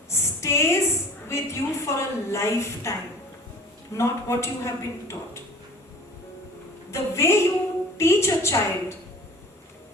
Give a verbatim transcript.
stays with you for a lifetime, not what you have been taught. The way you teach a child